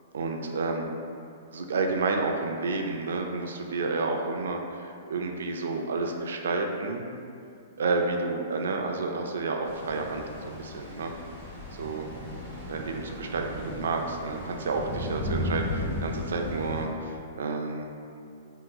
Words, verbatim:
Und, ähm, so allgemein auch im Leben, ne, musst du dir ja auch immer irgendwie so alles gestalten, äh, wie du äh, ne, also hast du ja auch freie Hand so 'n bisschen, ne? So dein Leben zu gestalten, wie du magst. Ne? Du kannst ja auch dich dazu entscheiden, die ganze Zeit nur, ähm